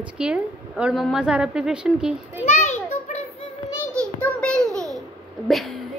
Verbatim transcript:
की और मम्मा सारा प्रिपरेशन की। नहीं, तू प्रिपरेशन नहीं की, तुम बेल दी।